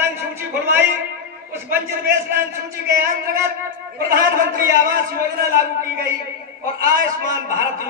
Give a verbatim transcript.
सूची खुलवाई। उस वंचित बेसलाइन सूची के अंतर्गत प्रधानमंत्री आवास योजना लागू की गई और आयुष्मान भारत